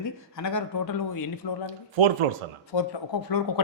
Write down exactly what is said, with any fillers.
అన్నగారు టోటల్ ఎన్ని ఫ్లోర్లు? ఫోర్ ఫ్లోర్స్ అన్న. ఫోర్ ఒక్కొక్క ఫ్లోర్కి ఒక